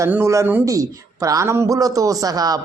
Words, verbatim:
కన్నుల నుండి ప్రాణంబులతో సహా